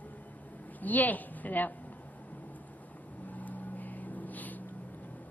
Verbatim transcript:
เย่เสร็จแล้ว